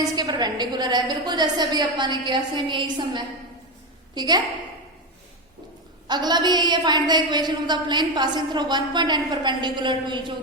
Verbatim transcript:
इसके परपेंडिकुलर है, बिल्कुल जैसे अभी अपन ने किया, सेम यही सम है। ठीक है, अगला भी यही है, find the equation of the plane passing through one point and perpendicular to each.